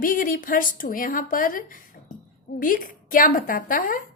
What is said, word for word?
big refers to, यहाँ पर big क्या बताता है,